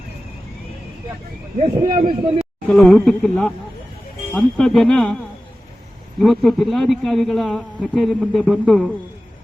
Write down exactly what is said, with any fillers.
ಊಟಕ್ಕಿಲ್ಲ ಅಂತ ಜನ ಇವತ್ತು ಜಿಲ್ಲಾಧಿಕಾರಿಗಳ ಕಚೇರಿ ಮುಂದೆ ಬಂದು